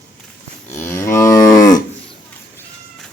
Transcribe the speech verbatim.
(no speech)